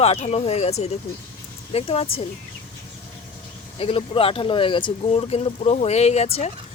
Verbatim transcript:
আঠালো হয়ে গেছে, দেখুন দেখতে পাচ্ছেন, এগুলো পুরো আঠালো হয়ে গেছে। গুড় কিন্তু পুরো হয়েই গেছে।